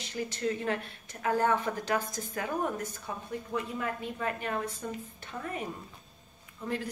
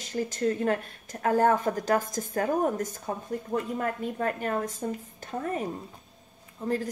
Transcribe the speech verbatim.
especially to, you know, to allow for the dust to settle on this conflict. What you might need right now is some time, or maybe